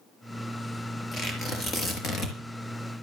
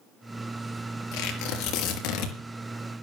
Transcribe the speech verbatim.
(no speech)